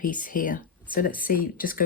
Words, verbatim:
piece here. So let's see, just go